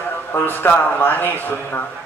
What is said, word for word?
और उसका मानी सुनना।